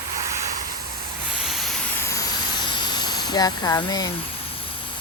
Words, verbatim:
ยาขาแมง